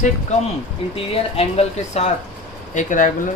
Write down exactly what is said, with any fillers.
से कम interior angle के साथ एक रेगुलर